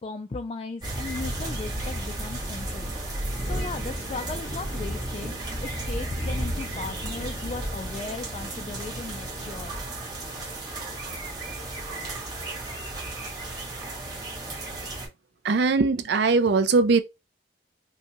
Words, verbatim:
compromise, and mutual respect becomes essential. So yeah, the struggle is not wasted. It shapes them into partners who are aware, considerate, and mature. And I've also been